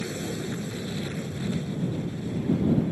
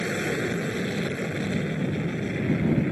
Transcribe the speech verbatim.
(no speech)